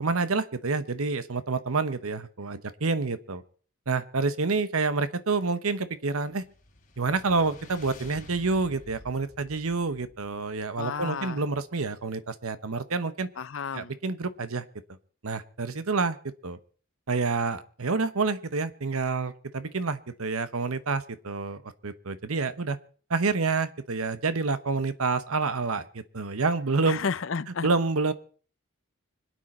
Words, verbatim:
ke mana ajalah gitu ya, jadi sama teman-teman gitu ya, aku ajakin gitu. Nah, dari sini kayak mereka tuh mungkin kepikiran, "Eh, gimana kalau kita buat ini aja yuk," gitu ya, "komunitas aja yuk," gitu. Ya walaupun mungkin Wah, belum resmi ya komunitasnya, dalam artian mungkin ya paham. bikin grup aja gitu. Nah, dari situlah gitu, kayak, ya udah boleh gitu ya, tinggal kita bikinlah gitu ya komunitas gitu waktu itu. Jadi ya udah, akhirnya gitu ya, jadilah komunitas ala-ala gitu, yang belum belum belum